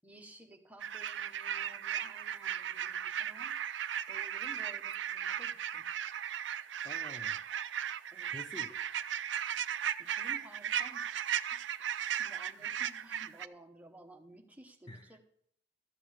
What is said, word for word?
yeşili, kahverengi, mavi, aynı anda falan. Bayılırım, bu arada sinemada gittim. Aa, evet. Nasıl? Film harika. Şimdi anlatayım. Ballandıra falan müthişti bir kere.